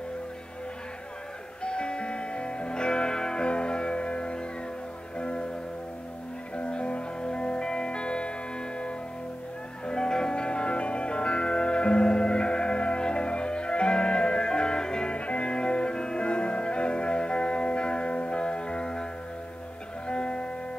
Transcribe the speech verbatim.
(no speech)